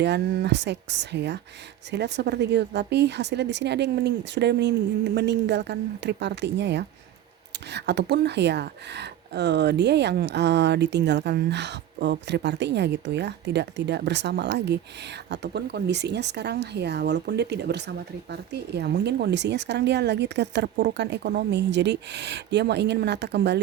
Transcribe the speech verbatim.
dan seks ya. Saya lihat seperti gitu. Tapi hasilnya di sini ada yang mening- sudah mening- meninggalkan tripartinya ya. Ataupun ya uh, dia yang uh, ditinggalkan uh, tripartinya gitu ya, tidak tidak bersama lagi. Ataupun kondisinya sekarang ya walaupun dia tidak bersama triparti ya mungkin kondisinya sekarang dia lagi keterpurukan ekonomi. Jadi dia mau ingin menata kembali